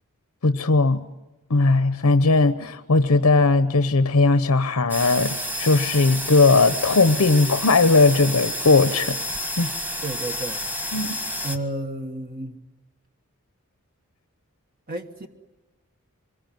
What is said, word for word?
不错，哎，反正我觉得就是培养小孩儿，就是一个痛并快乐着的过程。对对对，嗯，哎，今